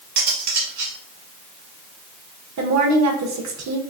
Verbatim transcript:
The morning of the sixteenth,